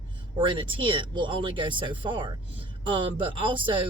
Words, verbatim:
or in a tent will only go so far. Um, but also